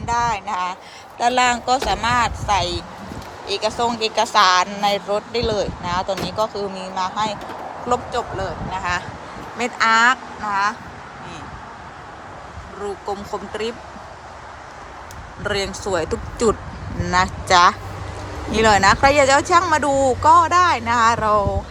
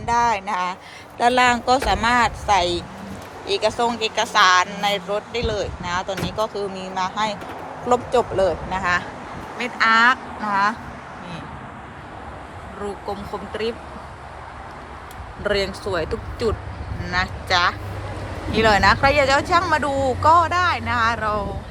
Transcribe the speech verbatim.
ได้นะคะด้านล่างก็สามารถใส่เอกสารเอกสารในรถได้เลยนะตัวนี้ก็คือมีมาให้ครบจบเลยนะคะเม็ดอาร์คนะคะนี่รูกลมคมกริบเรียงสวยทุกจุดนะจ๊ะนี่เลยนะใครอยากจะเอาช่างมาดูก็ได้นะคะเรา